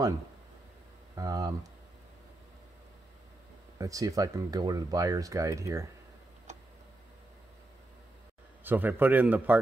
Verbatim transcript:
One. Um, let's see if I can go to the buyer's guide here. So if I put in the part